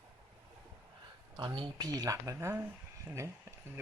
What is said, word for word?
ตอนนี้พี่หลับแล้วนะเนี่ย